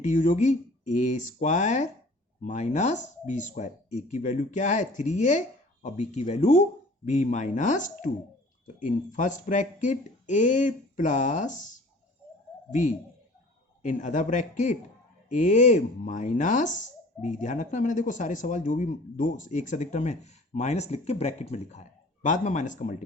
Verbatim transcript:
Use होगी ए square minus B square. ए की value क्या है थ्री ए और बी की वैल्यू बी माइनस टू। तो in first bracket A plus B, in other bracket A minus B. ध्यान रखना मैंने देखो सारे सवाल जो भी दो एक से अधिक टर्म है माइनस लिख के ब्रैकेट में लिखा है, बाद में माइनस का मल्टीप्लाई